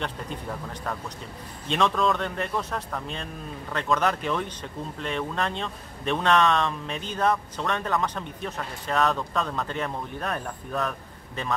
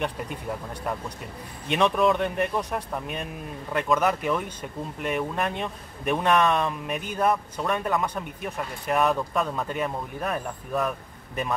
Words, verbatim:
específica con esta cuestión. Y en otro orden de cosas, también recordar que hoy se cumple un año de una medida, seguramente la más ambiciosa que se ha adoptado en materia de movilidad en la ciudad de Madrid.